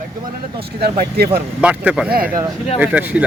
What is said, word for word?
বাড়তে পারে, এটা শিলা।